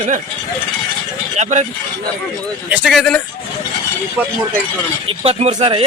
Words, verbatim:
ಎಷ್ಟಿಗೆ ಐತನ ಇಪ್ಪತ್ಮೂರು ಇಪ್ಪತ್ಮೂರು ಸಾವಿರ